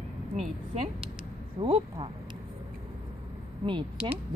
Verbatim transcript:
Mädchen. Super. Mädchen.